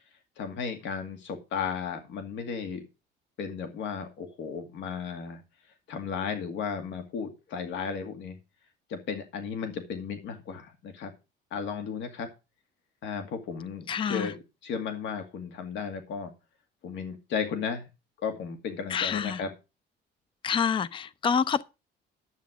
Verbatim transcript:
ทำให้การสบตามันไม่ได้เป็นแบบว่าโอ้โฮมาทำร้ายหรือว่ามาพูดใส่ร้ายอะไรพวกนี้จะเป็นอันนี้มันจะเป็นมิตรมากกว่านะครับอาลองดูนะครับอาเพราะผมค่ะเชื่อเชื่อมั่นว่าคุณทำได้แล้วก็ผมเห็นใจคุณนะก็ผมเป็นกำลังใจให้ค่ะนะครับค่ะก็ขอบ